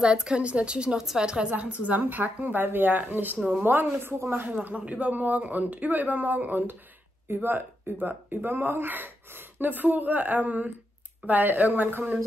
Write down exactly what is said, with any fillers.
Andererseits könnte ich natürlich noch zwei, drei Sachen zusammenpacken, weil wir nicht nur morgen eine Fuhre machen, noch noch übermorgen und überübermorgen und über, über, übermorgen eine Fuhre, ähm, weil irgendwann kommen nämlich